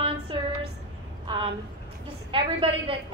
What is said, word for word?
sponsors, um, just everybody that